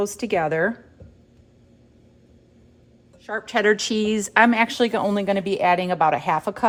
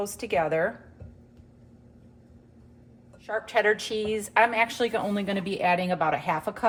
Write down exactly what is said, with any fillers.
those together. Sharp cheddar cheese, I'm actually only going to be adding about a half a cup.